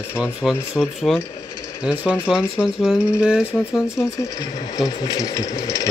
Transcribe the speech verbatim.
Swan, swan, swan, swan. Swan, swan, swan, swan, swan, swan, swan, swan, swan, swan, swan, swan.